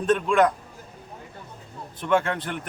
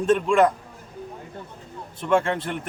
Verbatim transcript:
అందరికి కూడా శుభాకాంక్షలు.